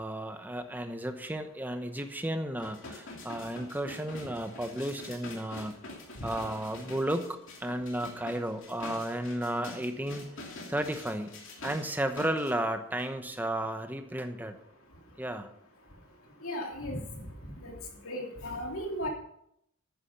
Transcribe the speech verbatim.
uh, an Egyptian an Egyptian uh, uh, incursion uh, published in uh, uh, Buluk and uh, Cairo uh, in uh, eighteen thirty-five and several uh, times uh, reprinted. Yeah. Yeah, yes, that's great. Uh, meanwhile,